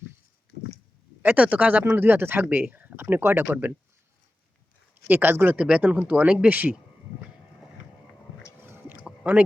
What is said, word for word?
এত তো কাজ আপনার দুই হাতে থাকবে, আপনি কয়টা করবেন? এই কাজগুলোতে বেতন কিন্তু অনেক বেশি, অনেক